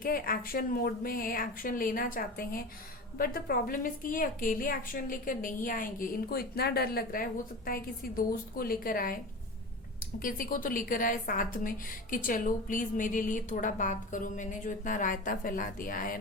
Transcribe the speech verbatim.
है, action mode में है, एक्शन लेना चाहते हैं, बट द प्रॉब्लम इज कि ये अकेले एक्शन लेकर नहीं आएंगे। इनको इतना डर लग रहा है, हो सकता है किसी दोस्त को लेकर आए, किसी को तो लेकर आए साथ में कि चलो प्लीज मेरे लिए थोड़ा बात करो, मैंने जो इतना रायता फैला दिया है